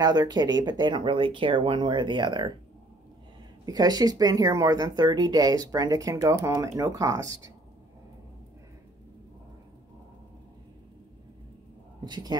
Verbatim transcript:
other kitty, but they don't really care one way or the other. Because she's been here more than thirty days, Brenda can go home at no cost. And she can't